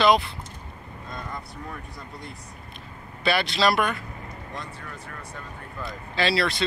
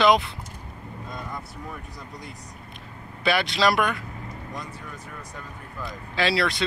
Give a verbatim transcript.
Self? Uh, Officer Moore, Tucson Police. Badge number? one zero zero seven three five. And your